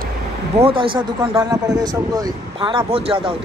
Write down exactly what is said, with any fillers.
बहुत ऐसा दुकान डालना पड़ेगा, सब भाड़ा बहुत ज़्यादा होता है।